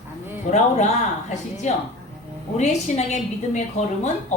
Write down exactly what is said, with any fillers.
아멘. 돌아오라 하시죠. 아멘. 우리의 신앙의 믿음의 걸음은